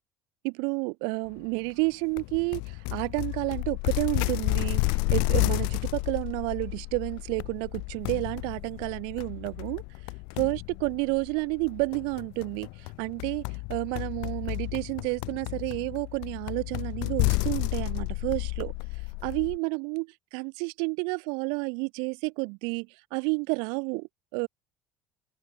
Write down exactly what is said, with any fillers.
ఇప్పుడు ఆహ్, మెడిటేషన్‌కి ఆటంకాలంటే ఒక్కటే ఉంటుంది. ఎక్ మన చుట్టుపక్కల ఉన్న వాళ్ళు డిస్టర్బెన్స్ లేకుండా కూర్చుంటే ఎలాంటి ఆటంకాలనేవి ఉండవు. ఫస్ట్ కొన్ని రోజులనేది ఇబ్బందిగా ఉంటుంది. అంటే ఆహ్, మనము మెడిటేషన్ చేస్తున్నా సరే ఏవో కొన్ని ఆలోచనలనేవి వస్తూ ఉంటాయన్నమాట ఫస్ట్‌లో. అవి మనము కన్సిస్టెంట్‌గా ఫాలో అయ్యి చేసే కొద్దీ అవి ఇంక రావు.